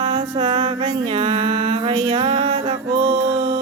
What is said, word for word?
sa kanya, kaya ako